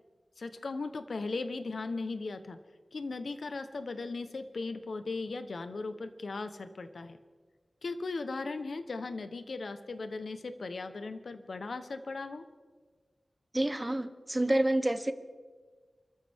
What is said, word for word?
सच कहूं तो पहले भी ध्यान नहीं दिया था कि नदी का रास्ता बदलने से पेड़ पौधे या जानवरों पर क्या असर पड़ता है। क्या कोई उदाहरण है जहां नदी के रास्ते बदलने से पर्यावरण पर बड़ा असर पड़ा हो? जी हाँ, सुंदरवन जैसे